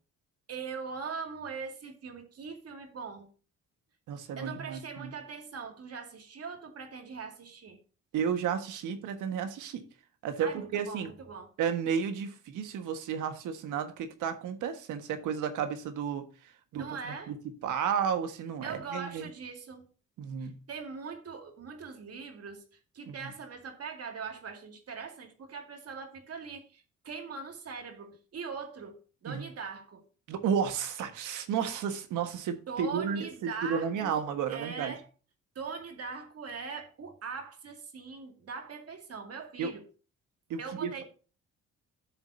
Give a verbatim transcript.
Eu amo esse filme. Que filme bom. Nossa, é Eu bom não demais prestei muita também. atenção. Tu já assistiu ou tu pretende reassistir? Eu já assisti e pretendo reassistir. Até Ai, porque, muito bom, assim, muito bom. é meio difícil você raciocinar do que que tá acontecendo. Se é coisa da cabeça do, do Não personagem é? principal, ou se não é. Eu gosto disso. Uhum, Tem muito, muitos livros que têm uhum. essa mesma pegada. Eu acho bastante interessante, porque a pessoa ela fica ali queimando o cérebro. E outro, Donnie Uhum. Darko. Nossa! Nossa, nossa, você pegou, na- Donnie você pegou na minha alma Darko agora, é verdade. é Donnie Darko é o ápice assim da perfeição. Meu Eu, filho, eu eu queria. botei